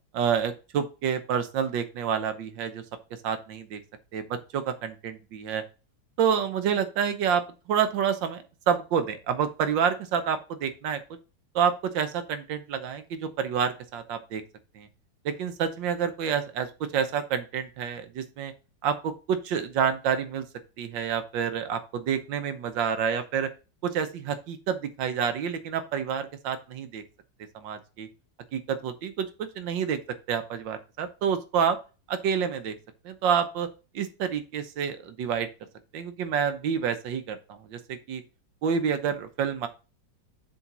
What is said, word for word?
अ, एक छुप के पर्सनल देखने वाला भी है, जो सबके साथ नहीं देख सकते, बच्चों का कंटेंट भी है। तो मुझे लगता है कि आप थोड़ा-थोड़ा समय सबको दें। अब परिवार के साथ आपको देखना है कुछ, तो आप कुछ ऐसा कंटेंट लगाएँ कि जो परिवार के साथ आप देख सकते हैं। लेकिन सच में अगर कोई ऐस ऐस कुछ ऐसा कंटेंट है, जिसमें आपको कुछ जानकारी मिल सकती है या फिर आपको देखने में मज़ा आ रहा है या फिर कुछ ऐसी हकीकत दिखाई जा रही है, लेकिन आप परिवार के साथ नहीं देख सकते, समाज की हकीकत होती है, कुछ-कुछ नहीं देख सकते आप परिवार के साथ, तो उसको आप अकेले में देख सकते हैं। तो आप इस तरीके से डिवाइड कर सकते हैं, क्योंकि मैं भी वैसा ही करता हूँ। जैसे कि कोई भी अगर फ़िल्म